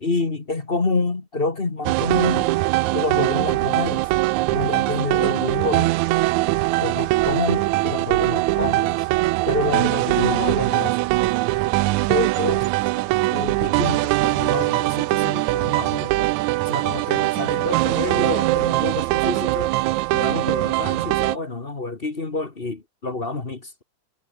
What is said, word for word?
Y es común, creo que es más común que lo jueguen las mujeres, realmente el, el voleibol es más común que lo jueguen las mujeres, pero la verdad es que yo no lo veo así. De hecho, eh, incluso en mi trabajo me siento subestimado. O sea, como que saliendo del colegio, teniendo educación física, era como que, ¿verdad? Sí, sí, bueno, vamos a jugar kicking ball y lo jugábamos mixto.